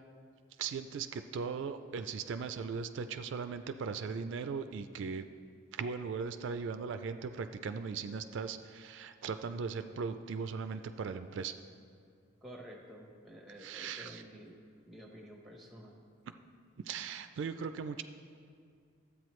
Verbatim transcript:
sientes que todo el sistema de salud está hecho solamente para hacer dinero y que tú, en lugar de estar ayudando a la gente o practicando medicina, estás tratando de ser productivo solamente para la empresa. Correcto, esa es mi, mi opinión personal. No, yo creo que mucho,